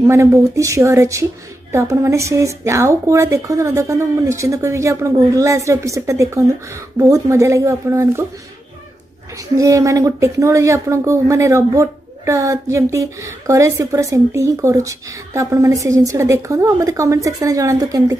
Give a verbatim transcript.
माने बहुत ही श्योर अच्छी। तो आपण मैंने से आउ कौड़ा देखो न देखो मुझे निश्चिंत कहि आप गूगल ग्लास एपिसोड देखो बहुत मजा लगे आपण को जे माने गोटे टेक्नोलोजी आपण को माने रोबोट जमती करे से पूरा सेमती ही करुच्ची। तो आपण मैंने से जिनसा देखो मत कमेंट सेक्शन में जनातु केमती